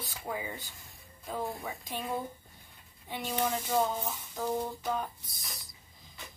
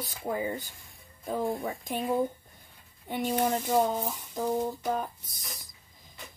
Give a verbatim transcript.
squares, the little rectangle, and you want to draw the little dots